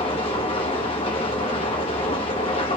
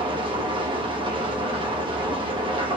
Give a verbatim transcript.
(no speech)